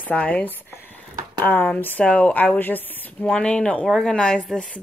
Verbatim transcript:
size. Um, so I was just wanting to organize this